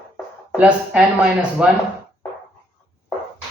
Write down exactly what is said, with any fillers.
plus n minus one